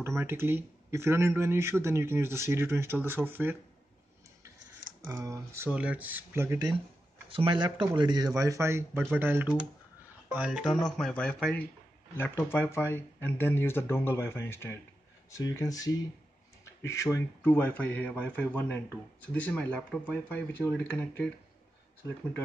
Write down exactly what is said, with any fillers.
automatically. If you run into any issue, then you can use the C D to install the software. Uh, so let's plug it in. So my laptop already has a Wi-Fi, but what I'll do, I'll turn off my Wi-Fi, laptop Wi-Fi, and then use the dongle Wi-Fi instead. So you can see it's showing two Wi-Fi here, Wi-Fi one and two. So this is my laptop Wi-Fi which is already connected. So let me turn